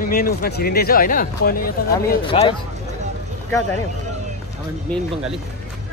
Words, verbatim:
Main उसमा छिरिँदैछ हैन। हामी कहाँ जाने? अब मेन बङ्गाली